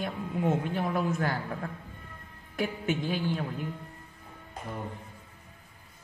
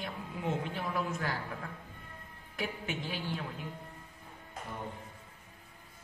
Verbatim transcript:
em ngồi với nhau lâu dài và bắt kết tình với anh em mà như. Ờ.